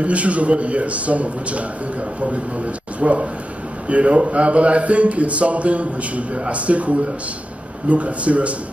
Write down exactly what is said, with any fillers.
Issues over the years, some of which I think are public knowledge as well. You know, uh, but I think it's something we should, uh, as stakeholders, look at seriously.